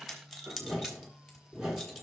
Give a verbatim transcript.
(no speech)